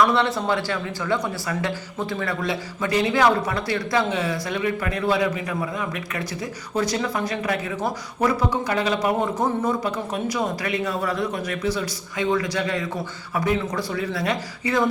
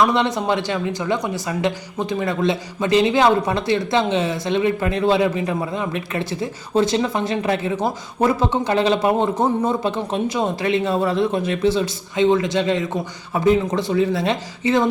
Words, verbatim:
நானும் தானே சம்பாரிச்சேன் அப்படின்னு சொல்ல கொஞ்சம் சண்டை முத்து மீனாக்குள்ளே. பட் எனிவே அவர் பணத்தை எடுத்து அங்கே செலிப்ரேட் பண்ணிடுவார் அப்படின்ற மாதிரி தான் அப்டேட் கிடச்சிது. ஒரு சின்ன ஃபங்க்ஷன் ட்ராக் இருக்கும், ஒரு பக்கம் கலகலப்பாகவும் இருக்கும், இன்னொரு பக்கம் கொஞ்சம் த்ரில்லிங்காகவும், அதாவது கொஞ்சம் எபிசோட்ஸ் ஹை வோல்டேஜாக இருக்கும் அப்படின்னு கூட சொல்லியிருந்தாங்க. இதை வந்து